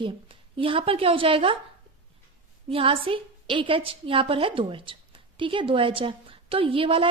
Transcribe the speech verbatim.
यहाँ पर क्या हो जाएगा, यहाँ से एक एच, यहाँ पर है दो एच, ठीक है, दो एच है, तो ये वाला